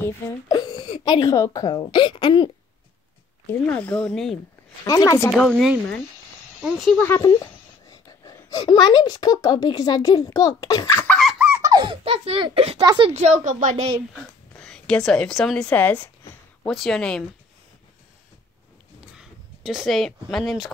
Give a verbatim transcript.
gave him Eddie. Coco. And he's not a gold name. I think it's a gold name, man. And see what happened? My name is Coco because I drink Coke. That's it. That's a joke of my name. Guess what? If somebody says, "What's your name?" Just say, "My name's Coco."